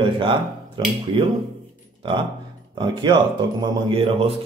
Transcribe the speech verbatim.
Já, tranquilo, tá? Então aqui, ó, tô com uma mangueira rosqueira.